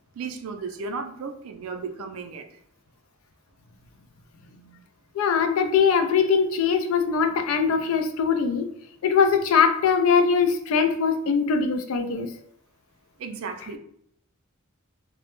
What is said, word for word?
Please know this, you're not broken, you're becoming it. Yeah, the day everything changed was not the end of your story. It was a chapter where your strength was introduced, I guess. Exactly.